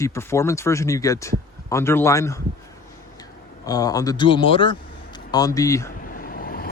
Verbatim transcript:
The performance version, you get underline uh, on the dual motor. On the